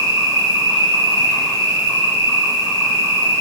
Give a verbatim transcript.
(no speech)